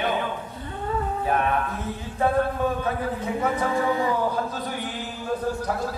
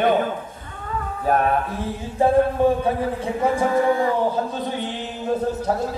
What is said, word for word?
야, 이 일단은 뭐 당연히 객관적으로 뭐 한두 수인 것은 작은